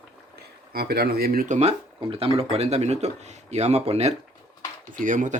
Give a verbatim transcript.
Vamos a esperar unos diez minutos más, completamos los cuarenta minutos y vamos a poner el fideo en vuestra